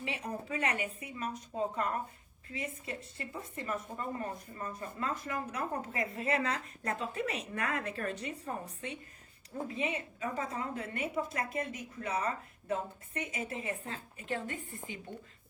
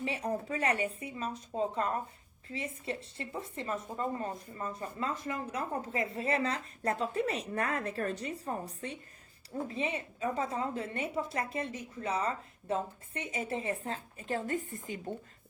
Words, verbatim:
mais on peut la laisser manche trois quarts, puisque, je sais pas si c'est manche trois quarts ou manche, manche longue. Manche longue, donc on pourrait vraiment la porter maintenant avec un jeans foncé, ou bien un pantalon de n'importe laquelle des couleurs. Donc, c'est intéressant. Regardez si c'est beau.